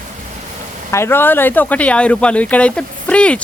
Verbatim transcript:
హైదరాబాద్లో అయితే ఒకటి యాభై రూపాయలు, ఇక్కడైతే ఫ్రీ.